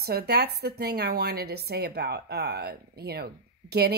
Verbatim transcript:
So that's the thing I wanted to say about, uh, you know, getting